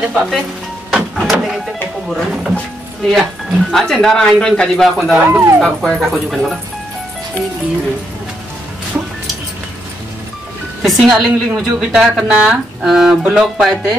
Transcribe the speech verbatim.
Pape, aku tengok tu pokok buron. Iya, aja darah ingin kaji bawa pun darah itu, aku aku juga ni, iya. Singa ling ling ujuk kita kena blog paite.